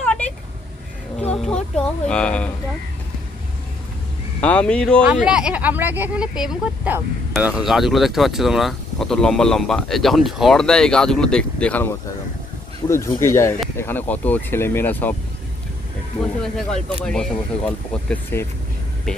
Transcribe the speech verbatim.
অনেক ছোট হয়েছে। আমি রোজ আমরা আমরা আগে এখানে প্রেম করতাম। দেখো গাছগুলো দেখতে পাচ্ছ তোমরা কত লম্বা লম্বা, যখন ঝড় দেয় এই গাছগুলো দেখার মতো একদম পুরো ঝুঁকে যায়। এখানে কত ছেলে মেয়েরা সব বসে বসে গল্প করে বসে বসে গল্প করতেছে।